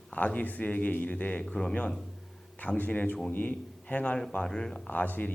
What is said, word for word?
아기스에게 이르되 그러면 당신의 종이 행할 바를 아시리